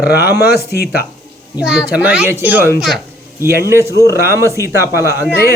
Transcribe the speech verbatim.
ರಾಮ ಸೀತಾ ಇದನ್ನು ಚೆನ್ನಾಗಿ ಹೆಚ್ಚಿರೋ ಅಂಶ. ಈ ಎಣ್ಣೆ ಹೆಸರು ರಾಮ ಸೀತಾಫಲ ಅಂದ್ರೆ